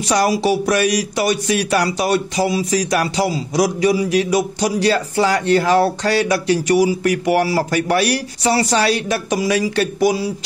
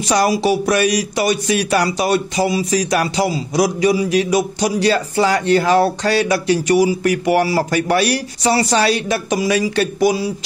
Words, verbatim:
sao cô prey tôi si tam tôi thông si tam thông rốt yun gì đục thôn dạ sla gì hào khe đặc trình chun pi pon mà phải bấy song sai đặc tầm ninh kịch pun